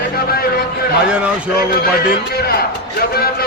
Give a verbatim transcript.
माझे नाव शिवाभाऊ पाटील.